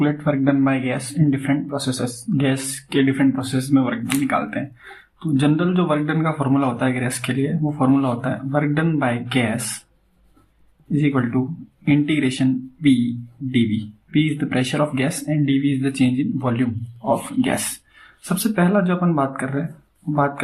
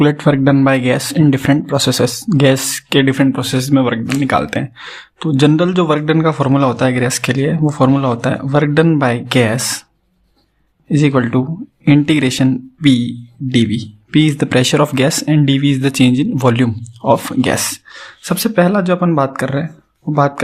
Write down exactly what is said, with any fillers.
Late work done by gas in different processes, gas के different process में work done निकालते हैं। तो जनरल जो वर्क डन का फॉर्मूला होता है गैस के लिए, वो फॉर्मूला होता है work done by gas is equal to integration P D we. P is the pressure of gas and D V is the change in volume of gas। सबसे पहला जो अपन बात कर रहे हैं वो बात कर